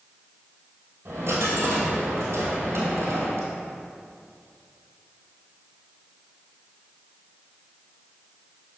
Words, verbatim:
(no speech)